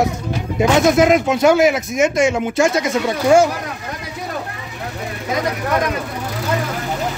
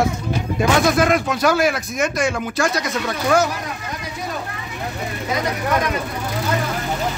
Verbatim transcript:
Te vas a hacer responsable del accidente de la muchacha que se fracturó.